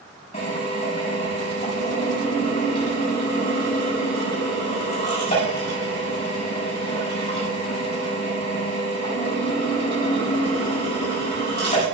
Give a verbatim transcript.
(no speech)